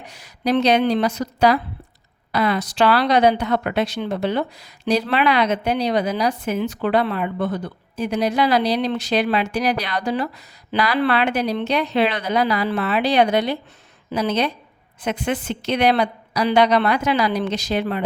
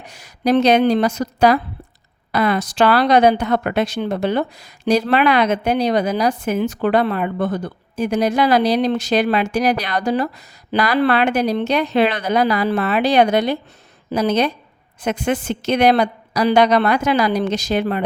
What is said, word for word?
ನಿಮಗೆ ನಿಮ್ಮ ಸುತ್ತ ಸ್ಟ್ರಾಂಗ್ ಆದಂತಹ ಪ್ರೊಟೆಕ್ಷನ್ ಬಬಲ್ಲು ನಿರ್ಮಾಣ ಆಗುತ್ತೆ. ನೀವು ಅದನ್ನು ಸೆನ್ಸ್ ಕೂಡ ಮಾಡಬಹುದು. ಇದನ್ನೆಲ್ಲ ನಾನು ಏನು ನಿಮ್ಗೆ ಶೇರ್ ಮಾಡ್ತೀನಿ ಅದು ಯಾವುದನ್ನು ನಾನು ಮಾಡಿದೆ ನಿಮಗೆ ಹೇಳೋದಲ್ಲ. ನಾನು ಮಾಡಿ ಅದರಲ್ಲಿ ನನಗೆ ಸಕ್ಸಸ್ ಸಿಕ್ಕಿದೆ ಮತ್ತು ಅಂದಾಗ ಮಾತ್ರ ನಾನು ನಿಮಗೆ ಶೇರ್ ಮಾಡೋದು.